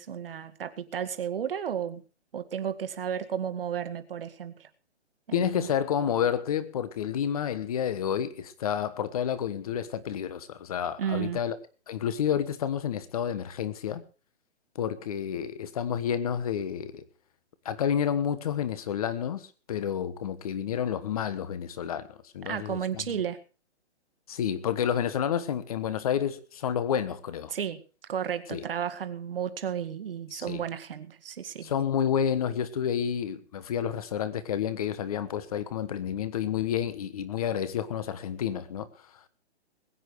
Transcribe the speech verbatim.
una capital segura o, o tengo que saber cómo moverme, por ejemplo, en Tienes que Lima? saber cómo moverte porque Lima el día de hoy está, por toda la coyuntura, está peligrosa. O sea, Mm, ahorita, la- inclusive ahorita estamos en estado de emergencia porque estamos llenos de... Acá vinieron muchos venezolanos, pero como que vinieron los malos venezolanos. ah, Entonces como en estamos... Chile. Sí, porque los venezolanos en, en Buenos Aires son los buenos, creo. Sí, correcto, Sí, trabajan mucho y, y son buena sí. gente. Sí, sí. Son muy buenos. Yo estuve ahí, me fui a los restaurantes que habían, que ellos habían puesto ahí como emprendimiento y muy bien y, y muy agradecidos con los argentinos, ¿no?